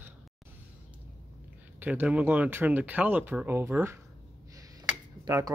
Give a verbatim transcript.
Okay, then we're going to turn the caliper over back